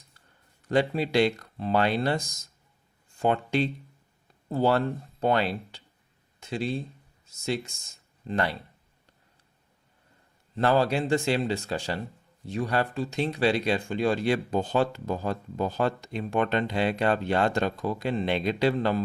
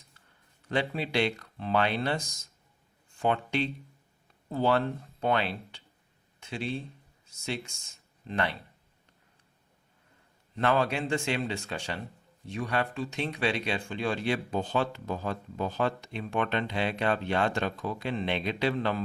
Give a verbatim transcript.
let me take minus forty-one point three six nine. Now again the same discussion. You have to think very carefully, और ये बहुत बहुत बहुत important है कि आप याद रखो कि negative number